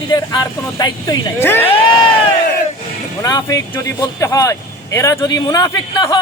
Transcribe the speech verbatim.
আর কোনো দায়িত্বই নাই। মুনাফিক যদি বলতে হয়, এরা যদি মুনাফিক না হয়